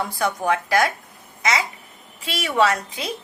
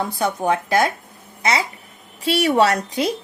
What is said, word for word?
grams of water at three hundred thirteen